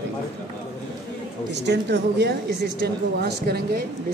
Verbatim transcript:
Stand तो हो गया, इस स्टेन को वॉश करेंगे।